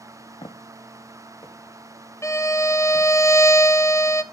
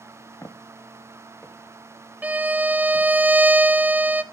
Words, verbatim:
(no speech)